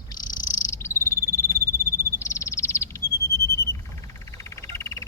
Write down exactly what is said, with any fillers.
(no speech)